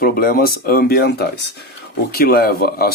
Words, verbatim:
problemas ambientais, o que leva a